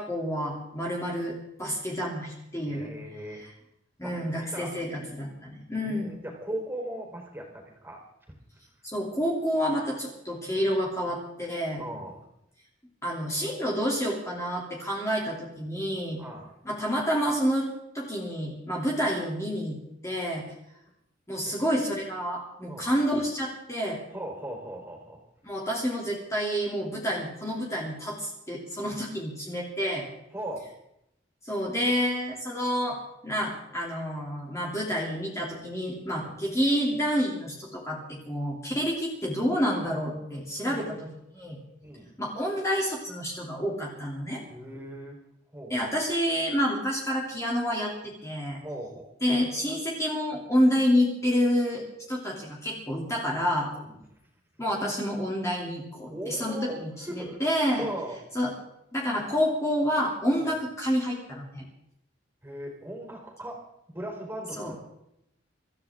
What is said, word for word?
校はまるまるバスケ三昧っていう、うん、学生生活だったね。うん、じゃあ高校もバスケやったんですか？そう、高校はまたちょっと毛色が変わって、あの進路どうしようかなって考えた時に、まあ、たまたまその時に、まあ、舞台を見に行って、もうすごいそれがもう感動しちゃって、もう私も絶対もう舞台にこの舞台に立つってその時に決めて、そうでそのなあの、まあ、舞台見た時に、まあ、劇団員の人とかってこう経歴ってどうなんだろうって調べた時に、まあ、音大卒の人が多かったのね。で私、まあ、昔からピアノはやってて、で親戚も音大に行ってる人たちが結構いたから、もう私も音大に行こうってその時に決めて、そうだから高校は音楽科に入ったのね。へえ、音楽科、ブラスバンド。そう